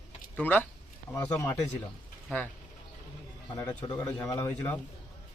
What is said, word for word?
তোমরা? আমরা সব মাঠে ছিলাম। হ্যাঁ, মানে একটা ছোটখাটো ঝামেলা হয়েছিল,